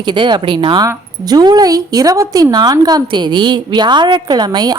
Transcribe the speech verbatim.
அப்படின்னா ஜூலை இருபத்தி நான்காம் தேதி வியாழக்கிழமை